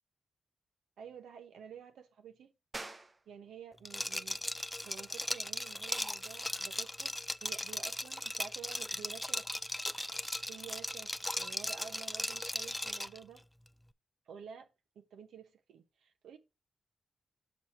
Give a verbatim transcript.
أيوه ده حقيقي، أنا ليّا واحدة صاحبتي يعني هي م من هي من كتر يعني إن هي الموضوع ضاغطها، هي هي أصلًا أنتِ عارفة بقى هي هي ناسية نفسها، هي ناسية نفسها، يعني مرّة قعدنا برضه نتكلم في الموضوع ده، فاقول لها: "أنتِ طَب أنتِ نِفْسِك في إيه؟" تقول لي